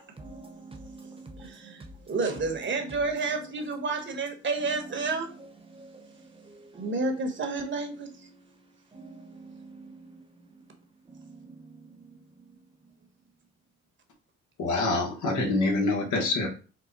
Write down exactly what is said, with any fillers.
Look, does Android have you can watch it in A S L? American Sign Language? Wow, I didn't even know what that said.